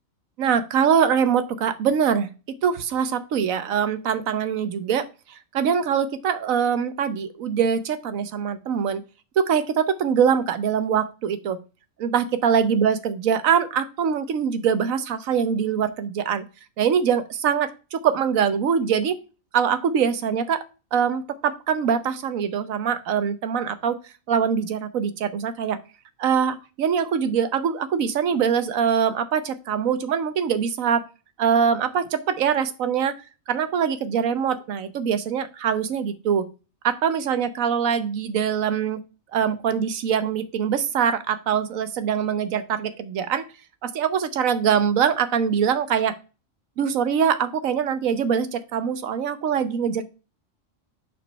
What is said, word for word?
Nah, kalau remote tuh, Kak, bener, itu salah satu ya, mmm, tantangannya juga, kadang kalau kita, mmm, tadi udah chat-an nih sama temen, itu kayak kita tuh tenggelam, Kak, dalam waktu itu. Entah kita lagi bahas kerjaan atau mungkin juga bahas hal-hal yang di luar kerjaan. Nah, ini jang sangat cukup mengganggu, jadi kalau aku biasanya, Kak, mmm, tetapkan batasan gitu sama, mmm, teman atau lawan bicaraku di chat. Misalnya kayak, eee, "Ya nih aku juga aku aku bisa nih bales, eee, apa, chat kamu, cuman mungkin nggak bisa, eee, apa, cepet ya responnya, karena aku lagi kerja remote." Nah, itu biasanya halusnya gitu. Atau misalnya kalau lagi dalam, mmm, kondisi yang meeting besar atau le sedang mengejar target kerjaan, pasti aku secara gamblang akan bilang kayak, "Duh sorry ya, aku kayaknya nanti aja bales chat kamu, soalnya aku lagi ngejar"